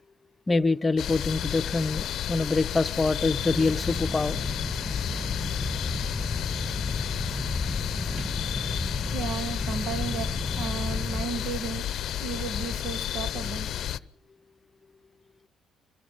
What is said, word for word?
Maybe teleporting to different you know, breakfast spot is the real superpower. Yeah, comparing that uh, mind reading, you would be so stoppable.